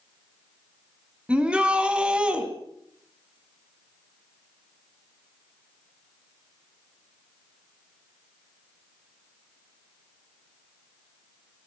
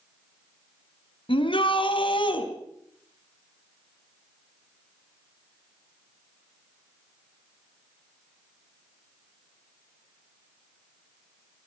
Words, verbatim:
No!